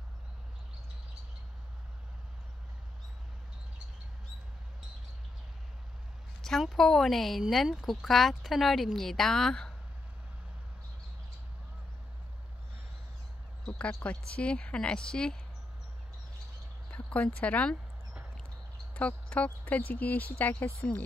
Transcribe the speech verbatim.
창포원에 있는 국화 터널입니다. 국화꽃이 하나씩 팝콘처럼 톡톡 터지기 시작했습니다.